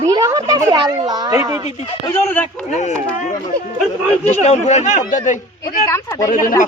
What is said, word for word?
ভিড় করতেছে আল্লাহ এই এই এই ওই চলো দেখ ডিসকাউন্ট করে শব্দ দেই এই গামছা পরে